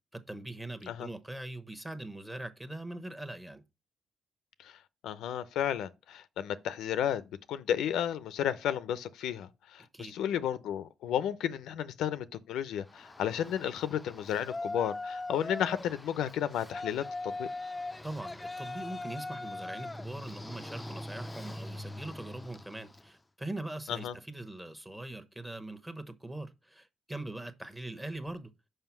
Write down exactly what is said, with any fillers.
فالتنبيه هنا بيكون أها، واقعي وبيساعد المزارع كده من غير قلق يعني. أها فعلًا، لمّا التحذيرات بتكون دقيقة المزارع فعلًا بيثق فيها، بس أكيد. قُل لي برضه هو ممكن إن إحنا نستخدم التكنولوجيا علشان ننقل خبرة المزارعين الكبار أو إننا حتى ندمجها كده مع تحليلات التطبيق؟ طبعا التطبيق ممكن يسمح للمزارعين الكبار إن هم يشاركوا نصايحهم أو يسجلوا تجاربهم كمان. فهنا بقى أها. هيستفيد الصغير كده من خبرة الكبار جنب بقى التحليل الآلي برضه.